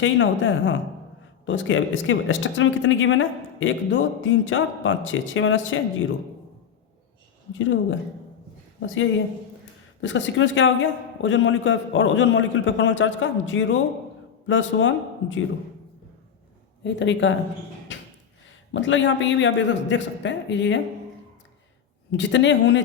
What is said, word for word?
छः ही ना होते हैं, हाँ। तो इसके इसके स्ट्रक्चर में कितने गिवन है, एक दो तीन चार पाँच छः, छः माइनस छः जीरो, जीरो हो गया, बस यही है। तो इसका सीक्वेंस क्या हो गया, ओजोन मॉलिक्यूल और ओजोन मॉलिक्यूल पे फॉर्मल चार्ज का जीरो प्लस वन जीरो, यही तरीका है। मतलब यहाँ पे ये भी आप देख सकते हैं, ये है जितने होने